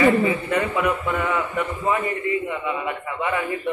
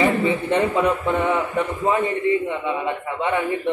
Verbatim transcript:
di dalam pada pada dapat uangnya, jadi nggak nggak ada sabaran gitu.